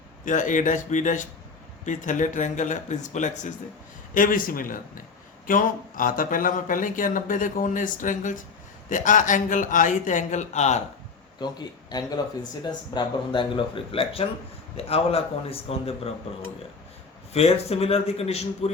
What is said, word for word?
ਜਾਂ ਏ dash B dash ਵੀ ਥੱਲੇ triangle ਹੈ ਪ੍ਰਿੰਸੀਪਲ ਐਕਸਿਸ ਦੇ, ਇਹ ਵੀ ਸਿਮਿਲਰ ਨੇ। ਕਿਉਂ? ਆ ਤਾਂ ਪਹਿਲਾਂ ਮੈਂ ਪਹਿਲਾਂ ਹੀ ਕਿਹਾ ਨੱਬੇ ਦੇ ਕੋਣ ਨੇ ਇਸ ਟ੍ਰਾਇੰਗਲ 'ਚ, ਅਤੇ ਆ ਐਂਗਲ ਆਈ ਅਤੇ ਐਂਗਲ ਆਰ, ਕਿਉਂਕਿ ਐਂਗਲ ਆਫ ਇੰਸੀਡੈਂਸ ਬਰਾਬਰ ਹੁੰਦਾ ਐਂਗਲ ਆਫ ਰਿਫਲੈਕਸ਼ਨ, ਅਤੇ ਆਹ ਵਾਲਾ ਕੋਣ ਇਸ ਕੋਣ ਦੇ ਬਰਾਬਰ ਹੋ ਗਿਆ। ਫਿਰ ਸਿਮਿਲਰ ਦੀ ਕੰਡੀਸ਼ਨ ਪੂਰੀ